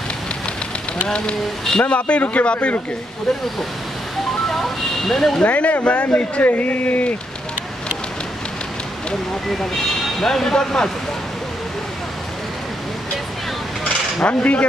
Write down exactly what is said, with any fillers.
Ma'am वहाँ पे ही रुके, वहाँ पे ही रुके, उधर ही रुको। नहीं नहीं मैं नीचे ही। Ma'am without mask. हम ठीक है।